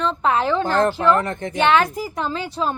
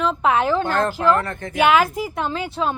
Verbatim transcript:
પાયો નાખ્યો ત્યારથી તમે છો